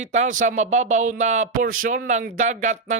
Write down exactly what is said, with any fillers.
sa mababaw na porsyon ng dagat ng